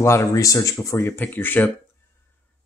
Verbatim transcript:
A lot of research before you pick your ship.